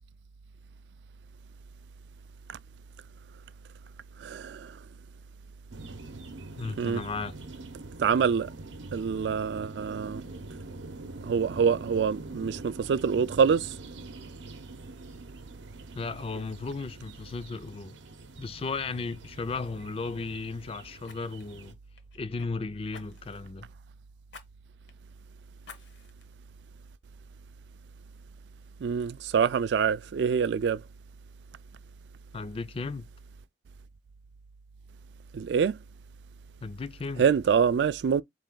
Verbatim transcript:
انا معاك. اتعمل ال هو هو هو مش من فصيلة القرود خالص. لا هو المفروض مش من فصيلة القرود، بس هو يعني شبههم اللي هو بيمشي على الشجر وايدين ورجلين والكلام ده. امم الصراحة مش عارف ايه هي الإجابة. هديك هند. الايه؟ هديك هند. هند اه ماشي ممكن.